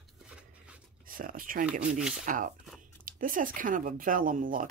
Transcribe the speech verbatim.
So let's try and get one of these out. This has kind of a vellum look.